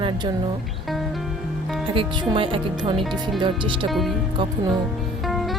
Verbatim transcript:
রান্নার জন্য এক এক সময় এক এক ধরনের টিফিন দেওয়ার চেষ্টা করি। কখনো